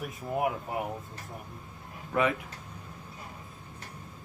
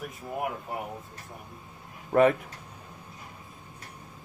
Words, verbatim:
Waterfalls or something. Right.